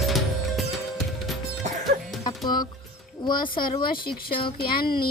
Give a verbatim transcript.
अध्यापक व सर्व शिक्षक यांनी